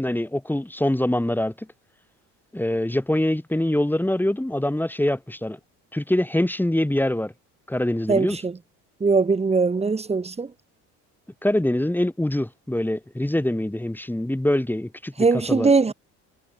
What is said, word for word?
hani okul son zamanları artık. Ee, Japonya'ya gitmenin yollarını arıyordum. Adamlar şey yapmışlar. Türkiye'de Hemşin diye bir yer var. Karadeniz'de biliyor musun? Hemşin. Yo bilmiyorum. Neresi orası? Karadeniz'in en ucu böyle Rize'de miydi Hemşin? Bir bölge, küçük bir Hemşin kasaba. değil.